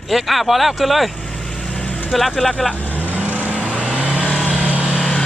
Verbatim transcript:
เอกอ่ะพอแล้วขึ้นเลยขึ้นแล้วขึ้นแล้วขึ้นแล้ว